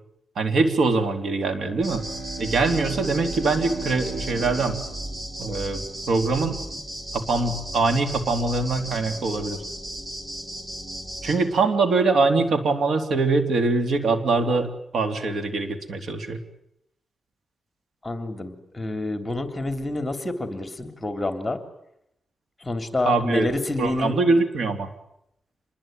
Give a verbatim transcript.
Hani hepsi o zaman geri gelmeli değil mi? E gelmiyorsa demek ki bence şeylerden e, programın kapan, ani kapanmalarından kaynaklı olabilir. Çünkü tam da böyle ani kapanmalara sebebiyet verebilecek adlarda bazı şeyleri geri getirmeye çalışıyor. Anladım. Ee, bunun temizliğini nasıl yapabilirsin programda? Sonuçta Abi, neleri sildiğini... Programda gözükmüyor ama.